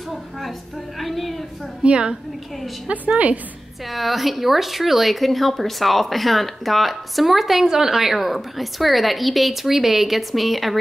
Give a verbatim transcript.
full price, but I need it for yeah. an occasion. That's nice. So yours truly couldn't help herself and got some more things on iHerb. I swear that Ebates rebate gets me every